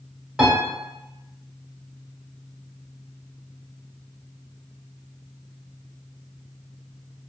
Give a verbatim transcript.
(no speech)